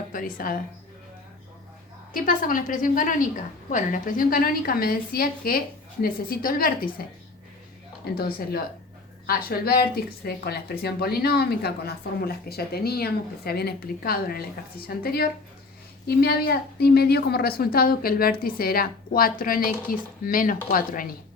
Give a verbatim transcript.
Autorizada. ¿Qué pasa con la expresión canónica? Bueno, la expresión canónica me decía que necesito el vértice. Entonces lo hallo el vértice con la expresión polinómica, con las fórmulas que ya teníamos, que se habían explicado en el ejercicio anterior. Y me, había, y me dio como resultado que el vértice era cuatro en X menos cuatro en Y.